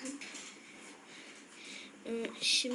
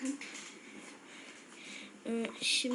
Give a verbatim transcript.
Şimdi